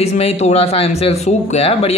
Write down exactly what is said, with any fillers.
इसमें ही थोड़ा सा एम सी एल सूख गया है, बढ़िया